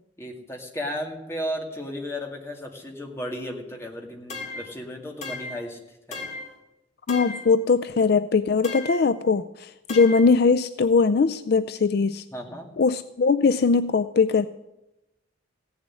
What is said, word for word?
ये था स्कैम पे और चोरी वगैरह पे है सबसे जो बड़ी अभी तक एवरग्रीन वेब सीरीज में तो, तो मनी हाइस्ट है। हाँ वो तो खैर एपिक है। और पता है आपको, जो मनी हाइस्ट वो है ना वेब सीरीज, हाँ हाँ। उसको किसी ने कॉपी कर